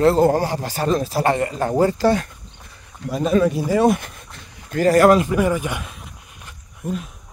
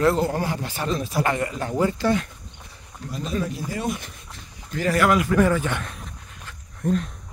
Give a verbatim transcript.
Luego vamos a pasar donde está la, la huerta, banana, guineo. Mira, ya van los primeros ya. Mira.